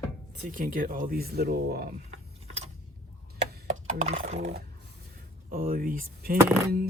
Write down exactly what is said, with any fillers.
So you can get all these little, um, what are they called? All of these pins.